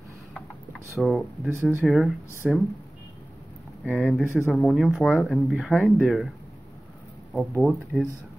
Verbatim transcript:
So this is here SIM, and this is aluminum foil, and behind there of both is